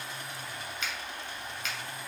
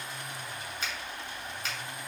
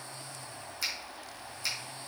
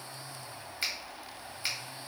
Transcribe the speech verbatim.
(no speech)